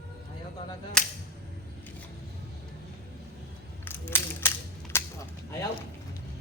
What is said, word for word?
Ayaw talaga. Ayaw.